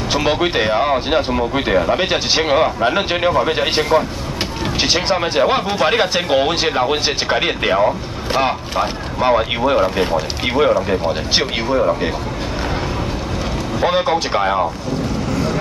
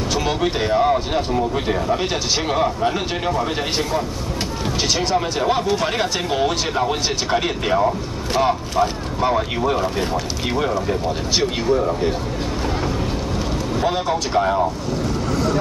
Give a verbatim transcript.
剩无几块啊，真正剩无几块啊。若要食一千蚵啊，来认真了看，要食一千块，一千三要食。我牛排你甲煎五分熟、六分熟，一家你会调哦。啊，来，麻烦油火有人加看者，油火有人加看者，少油火有人加看。我甲讲一届哦。